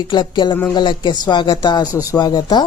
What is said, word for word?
Club ಕೆಲಮಂಗಲಕ್ಕೆ ಸ್ವಾಗತ ಸುಸ್ವಾಗತ.